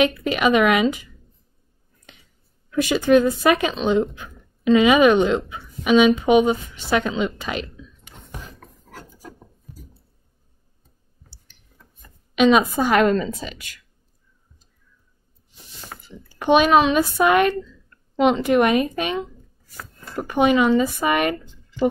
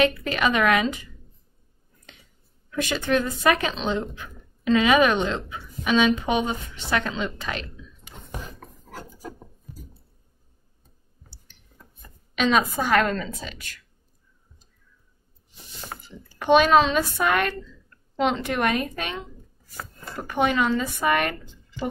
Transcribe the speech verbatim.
Take the other end, push it through the second loop and another loop, and then pull the second loop tight. And that's the highwayman's hitch. Pulling on this side won't do anything, but pulling on this side